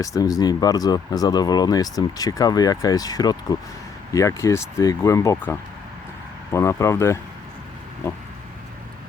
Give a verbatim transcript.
Jestem z niej bardzo zadowolony. Jestem ciekawy, jaka jest w środku, jak jest głęboka, bo naprawdę o,